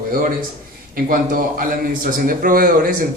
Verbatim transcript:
proveedores. En cuanto a la administración de proveedores,